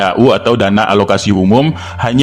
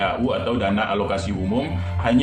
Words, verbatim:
A U atau dana alokasi umum hanya